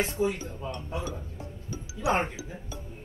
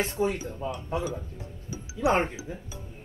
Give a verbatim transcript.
アイスコーヒーとかまあバカかっていう今あるけどね。